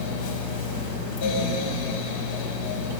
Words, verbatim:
(no speech)